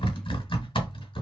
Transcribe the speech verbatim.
(no speech)